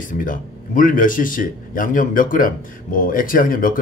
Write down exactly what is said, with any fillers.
있습니다. 물 몇 씨씨, 양념 몇 그램, 뭐 액체 양념 몇 그램